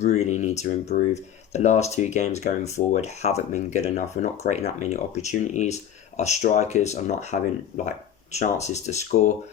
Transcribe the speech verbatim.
really need to improve. The last two games going forward haven't been good enough. We're not creating that many opportunities. Our strikers are not having like chances to score.